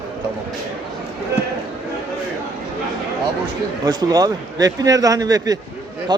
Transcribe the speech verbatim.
Tamam. Abi hoş geldin. Hoş bulduk abi. Vehbi nerede hani Vehbi?